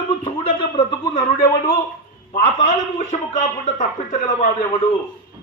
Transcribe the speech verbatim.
చూడక బ్రతుకు నరుడెవడు, పాతాళ మోక్షము కాకుండా తప్పించగలవాడెవడు?